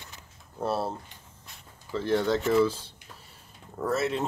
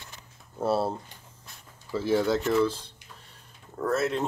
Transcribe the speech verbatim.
Um, but yeah, that goes right in